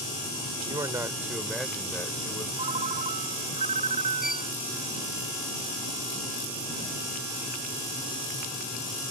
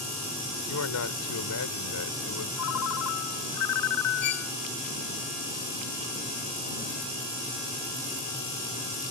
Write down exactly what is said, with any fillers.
You are not to imagine that you would.